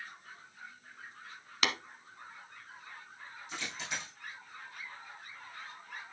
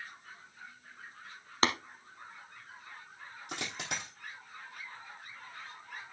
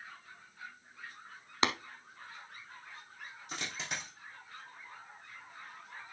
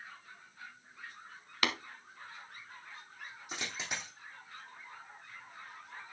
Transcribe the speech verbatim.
(no speech)